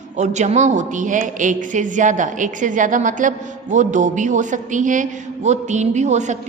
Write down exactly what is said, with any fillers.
और जमा होती है एक से ज़्यादा। एक से ज़्यादा मतलब वो दो भी हो सकती हैं, वो तीन भी हो सकती